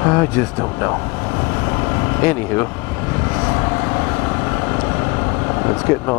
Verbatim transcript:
I just don't know. Anywho, let's get on.